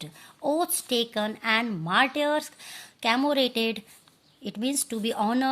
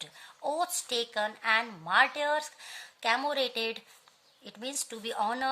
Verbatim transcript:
oaths taken, and martyrs commemorated. It means to be honored.